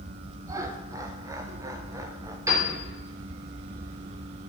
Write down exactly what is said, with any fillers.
(no speech)